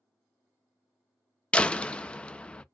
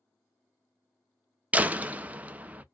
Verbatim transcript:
(no speech)